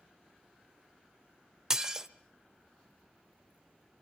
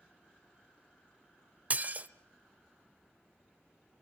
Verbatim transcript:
(no speech)